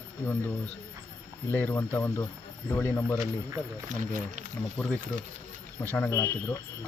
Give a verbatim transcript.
ಈ ಒಂದು ಇಲ್ಲೇ ಇರುವಂಥ ಒಂದು ಹಿಡುವಳಿ ನಂಬರಲ್ಲಿ ನಮಗೆ ನಮ್ಮ ಪೂರ್ವಿಕರು ಸ್ಮಶಾನಗಳು ಹಾಕಿದ್ರು.